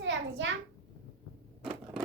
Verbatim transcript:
Sıralayacağım.